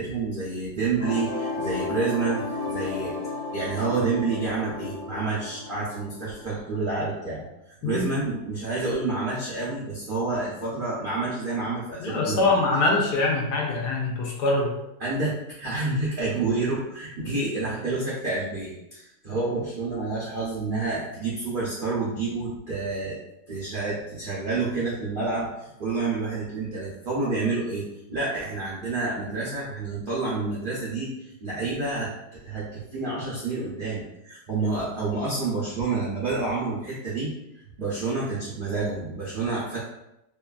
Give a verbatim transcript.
زي ديمبلي زي جريزمان زي يعني هو ديمبلي جه عمل ايه؟ ما عملش، قعد في المستشفى طول العقد بتاعه. جريزمان مش عايز اقول ما عملش قوي، بس هو الفتره ما عملش زي ما عمل في اسبوع، بس هو ما عملش يعني حاجه يعني تذكر. عندك عندك اجويرو جه راح جاله سكته قلبيه، فهو برشلونه ما لهاش حظ انها تجيب سوبر ستار وتجيبه تشغله كده في الملعب تقول له اعمل واحد اتنين تلاته. فهم بيعملوا ايه؟ لا احنا عندنا مدرسه، احنا هنطلع من المدرسه دي لعيبه هت... هتكفينا عشر سنين قدام. هم هم اصلا برشلونه لما بداوا عملوا الحته دي، برشلونه ما كانش بمزاجهم، برشلونه